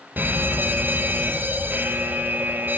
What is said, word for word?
(no speech)